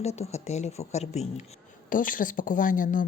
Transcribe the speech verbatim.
готелів у Карбіні. Тож розпакування номер